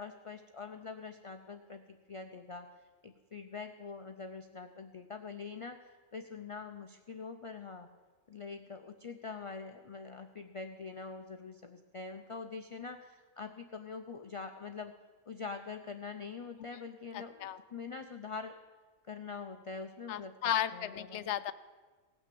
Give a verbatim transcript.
और स्पष्ट और मतलब रचनात्मक प्रतिक्रिया देगा। एक फीडबैक वो मतलब रचनात्मक देगा, भले ही ना वह सुनना मुश्किल हो, पर हाँ, मतलब एक उचित हमारे म फीडबैक देना वो ज़रूरी समझते हैं। उनका उद्देश्य ना आपकी कमियों को उजा मतलब उजागर करना नहीं होता है, हुँ, बल्कि है ना अच्छा। उसमें ना सुधार करना होता है, उसमें हाँ, मदद सुधार करते हैं करने वो के लिए हमारी। ज़्यादा